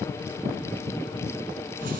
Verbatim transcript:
(no speech)